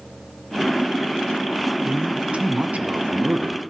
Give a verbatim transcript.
You knew too much about the murder.